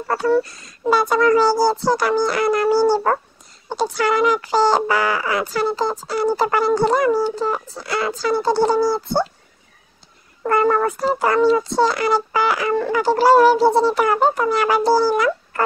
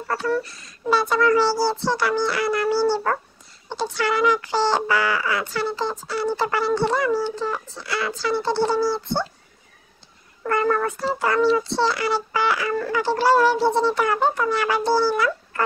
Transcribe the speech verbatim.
প্রথম ব্যাচ আমার হয়ে গিয়েছে, এটা আমি নামিয়ে নিব। এটা ছাড়ানো ট্রে বা ছানিতে নিতে পারেন ঢেলে, আমি এটা ছানিতে ঢেলে নিয়েছি গরম অবস্থায়। তো আমি হচ্ছে আরেকবার বাকিগুলো ভেজে নিতে হবে, তো আমি আবার দিয়ে নিলাম।